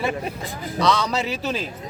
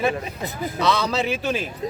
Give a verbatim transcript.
ఆ అమ్మాయి రీతుని